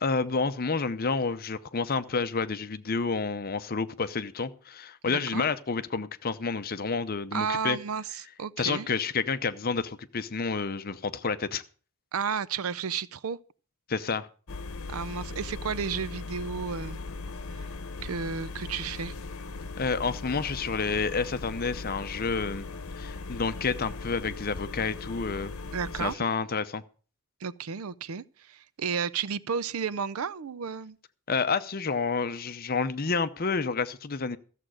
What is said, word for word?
Euh, bah, en ce moment, j'aime bien, euh, j'ai recommencé un peu à jouer à des jeux vidéo en, en solo pour passer du temps. On va dire, j'ai du D'accord. mal à trouver de quoi m'occuper en ce moment, donc j'essaie vraiment de, de Ah, m'occuper. mince, ok. Sachant que je suis quelqu'un qui a besoin d'être occupé, sinon euh, je me prends trop la tête. Ah, tu réfléchis trop? C'est ça. Ah, mince. Et c'est quoi les jeux vidéo euh, que, que tu fais? Euh, en ce moment, je suis sur les S Attorney, c'est un jeu euh, d'enquête un peu avec des avocats et tout. euh, c'est D'accord. assez intéressant. Ok, ok. Et euh, tu lis pas aussi les mangas ou euh, Euh, ah si, j'en j'en lis un peu et je regarde surtout des animés.